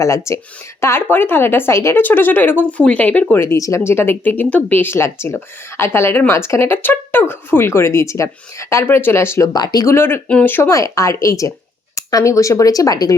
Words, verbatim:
হালকা লাগছে। তারপরে থালাটার সাইডে একটা ছোটো ছোটো এরকম ফুল টাইপের করে দিয়েছিলাম, যেটা দেখতে কিন্তু বেশ লাগছিল। আর থালাটার মাঝখানে একটা ছোট্ট ফুল করে দিয়েছিলাম। তারপরে চলে আসলো বাটিগুলোর সময়। আর এই যে আমি বসে পড়েছি বাটিগুলো